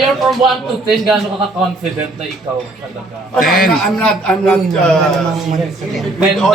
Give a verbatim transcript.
From one to ten, gaano ka confident na ikaw talaga? ten. I'm not, I'm not, uh,